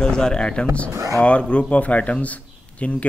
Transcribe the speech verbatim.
are atoms or group of atoms जिनके